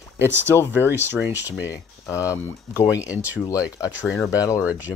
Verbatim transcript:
it's still very strange to me um, going into like a trainer battle or a gym